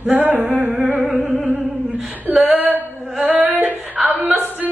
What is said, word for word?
learn, learn. I must